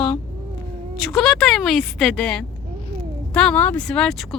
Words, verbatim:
Çikolatayı mı istedin? Tamam abisi ver çikolatayı.